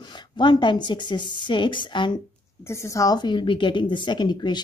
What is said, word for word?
one times six is six, and this is how we will be getting the second equation.